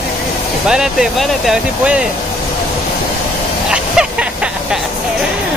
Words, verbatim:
Párate, párate, a ver si puedes.